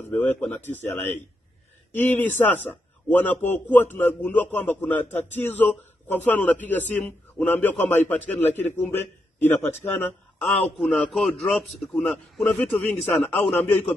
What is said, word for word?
vimewekwa na T C R A. Ili sasa wanapokuwa tunagundua kwamba kuna tatizo, kwa mfano unapiga simu unaambia kwamba haipatikani lakini kumbe inapatikana, au kuna call drops, kuna kuna vitu vingi sana, au unaambia iko